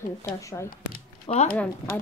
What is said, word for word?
I'll show you. What? And I'm, I